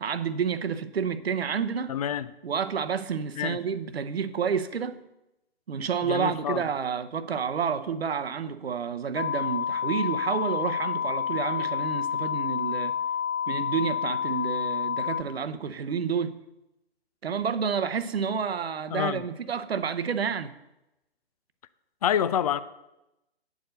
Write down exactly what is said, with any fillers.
اعدي الدنيا كده في الترم الثاني عندنا تمام واطلع بس من السنه دي بتقدير كويس كده، وان شاء الله بعد كده اتوكل على الله على طول بقى على عندك واقدم وتحويل واحول واروح عندكم على طول. يا عم خلينا نستفاد من من الدنيا بتاعت الدكاتره اللي عندكم الحلوين دول. كمان برضو انا بحس ان هو ده آه. مفيد اكتر بعد كده يعني. ايوه طبعا